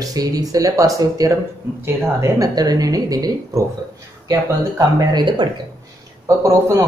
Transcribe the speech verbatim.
സീരീസിലെ pursuit theorem ചെയ്ത അതേ മെത്തേഡ് തന്നെയാണ് ഇതിന്റെ പ്രൂഫ്. ഓക്കെ, അപ്പോൾ അത് കമ്പയർ ചെയ്ത് പഠിക്കാം. അപ്പോൾ പ്രൂഫ്